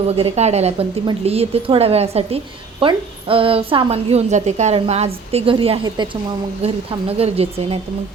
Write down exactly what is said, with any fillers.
वगैरे काढायला, पण ती म्हटली येते थोड्या वेळासाठी, पण सामान घेऊन जाते, कारण मग आज ते घरी आहेत त्याच्यामुळं मग घरी थांबणं गरजेचं आहे, नाही तर मग